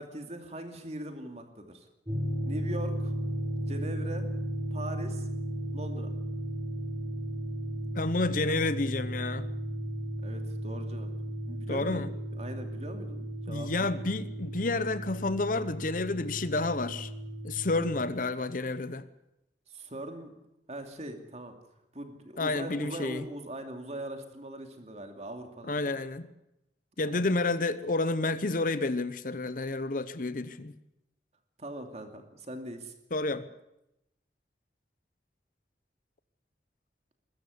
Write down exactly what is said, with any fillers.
merkezi hangi şehirde bulunmaktadır? New York, Cenevre, Paris, Londra. Ben buna Cenevre diyeceğim ya. Evet, doğru cevap. Biliyor Doğru muydun? mu? Aynen, biliyor muydun? Cevap. Ya bir bir yerden kafamda var da Cenevre'de bir şey daha var. CERN var galiba Cenevre'de. CERN, ha şey, tamam. Bu Aynen, uzay, bilim uzay, şeyi. uz, aynen uzay araştırmaları için de galiba Avrupa'nın. Aynen aynen. Ya dedim herhalde oranın merkezi orayı belirlemişler herhalde. Her yer orada açılıyor diye düşündüm. Tamam kanka, sendeyiz. Soruyorum.